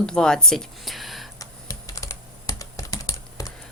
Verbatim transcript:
двадцять.